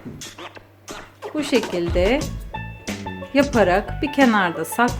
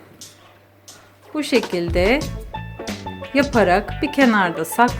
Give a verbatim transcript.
Bu şekilde yaparak bir kenarda saklayacağım.